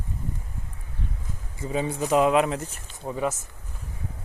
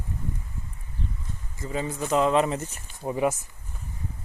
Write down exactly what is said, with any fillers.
Gübremizi de daha vermedik. O biraz